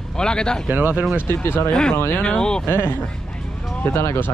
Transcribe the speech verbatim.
Hola, ¿qué tal? Que nos va a hacer un striptease ahora ya por la mañana. ¿Eh? ¿Qué tal la cosa?